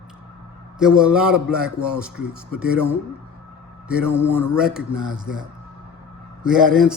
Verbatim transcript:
There were a lot of Black Wall Streets, but they don't, they don't want to recognize that. We had